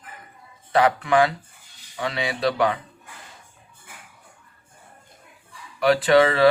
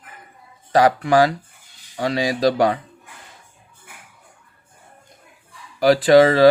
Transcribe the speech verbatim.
તાપમાન અને દબાણ. અચળ